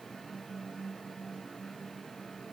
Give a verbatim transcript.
(no speech)